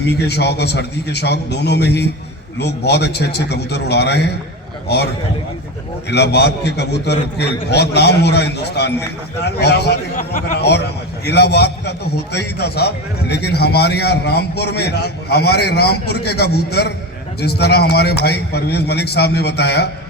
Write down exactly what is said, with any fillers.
गर्मी के शौक और सर्दी के शौक दोनों में ही लोग बहुत अच्छे अच्छे कबूतर उड़ा रहे हैं और इलाहाबाद के कबूतर के बहुत नाम हो रहा है हिंदुस्तान में। और, और इलाहाबाद का तो होता ही था साहब, लेकिन हमारे यहाँ रामपुर में हमारे रामपुर के कबूतर, जिस तरह हमारे भाई परवेज मलिक साहब ने बताया